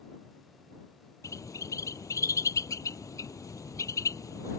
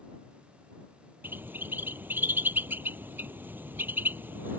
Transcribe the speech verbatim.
(no speech)